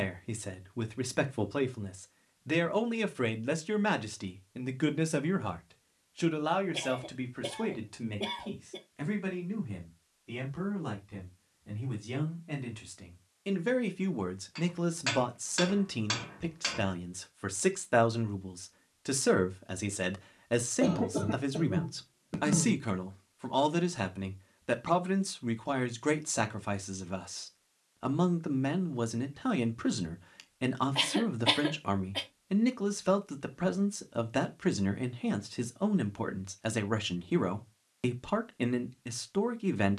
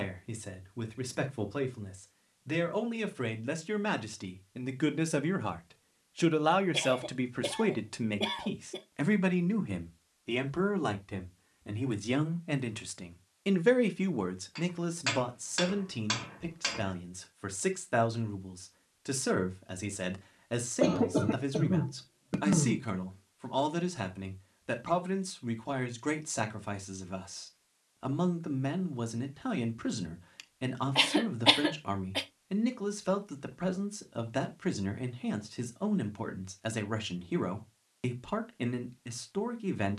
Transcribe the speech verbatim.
"There," he said, with respectful playfulness, "they are only afraid lest your majesty, in the goodness of your heart, should allow yourself to be persuaded to make peace." Everybody knew him, the emperor liked him, and he was young and interesting. In very few words, Nicholas bought seventeen picked stallions for six thousand rubles, to serve, as he said, as samples of his remounts. "I see, Colonel, from all that is happening, that Providence requires great sacrifices of us." Among the men was an Italian prisoner, an officer of the French army, and Nicholas felt that the presence of that prisoner enhanced his own importance as a Russian hero. A part in an historic event